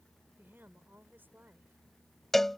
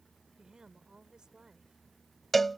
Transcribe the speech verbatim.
to him all his life.